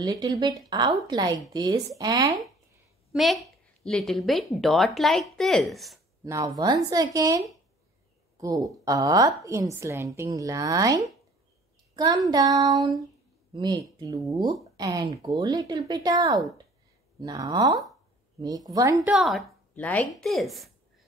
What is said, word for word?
little bit out like this and make little bit dot like this. Now once again, go up in slanting line, come down, make loop and go little bit out. Now make one dot like this.